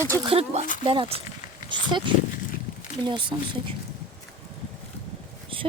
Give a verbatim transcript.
Çok kırık bak Berat. Sök. Biliyorsan sök.